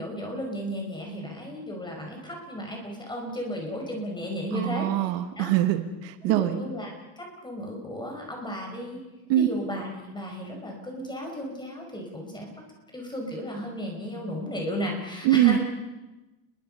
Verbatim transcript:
Dỗ dỗ lưng nhẹ, nhẹ, nhẹ thì bạn ấy dù là bạn ấy thấp nhưng mà ấy cũng sẽ ôm chân và vỗ chân mình nhẹ nhẹ Ờ, như thế. Đó, ví dụ rồi. như là cách ngôn ngữ của ông bà đi, thí Ừm. dụ bà thì bà thì rất là cưng cháu, thương cháu thì cũng sẽ bắt cách yêu thương, kiểu là, hơi mè nheo, nũng nịu nè. Ừm.